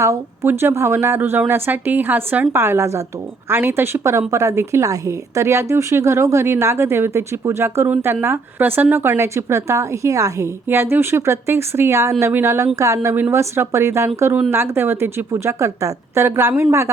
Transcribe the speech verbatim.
भाव पूज्य भावना रुजवण्यासाठी हा सण पाळला जातो आणि तशी परंपरा देखील आहे. तर या दिवशी घरोघरी नागदेवतेची पूजा करून त्यांना प्रसन्न करण्याची प्रथा ही आहे. या दिवशी प्रत्येक स्त्रिया नवीन अलंकार, नवीन वस्त्र परिधान करून नागदेवतेची पूजा करतात. तर ग्रामीण भागात